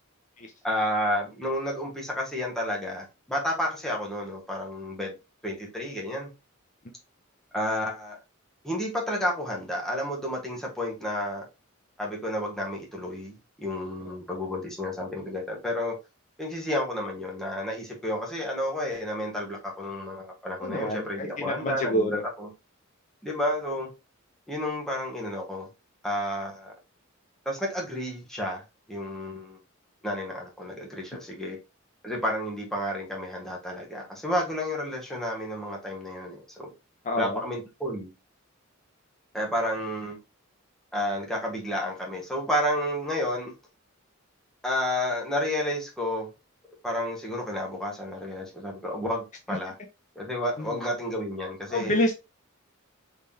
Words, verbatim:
Is ah, nung nag-umpisa kasi yan talaga, bata pa kasi ako nun 'no, parang bet twenty-three ganyan. Ah, hindi pa talaga ako handa. Alam mo dumating sa point na sabi ko na wag naming ituloy yung pagbubuntis niya, something to that effect. Pero pinagsisihan ko naman yun na naisip ko yun kasi ano ako, eh, na mental block ako nung mga panahon na yun. Oo, Siyempre hindi ako kailan handa, man siguro. nagulat ako, 'di ba? So, yun ang parang inano ko, ah, ta's nag-agree siya, yung nanay ng anak ko, nag-agree siya, sige. Kasi parang hindi pa nga rin kami handa talaga kasi bago lang yung relasyon namin nung mga time na yun, eh. So, wala pa Oo. kaming taon. Kaya parang, ah, nagkakabiglaan kami. So, parang ngayon, ah, na-realize ko, parang siguro kinabukasan na-realize ko, sabi ko, "Wag pala." Kasi wa wag Mm. nating gawin 'yan kasi Ang bilis.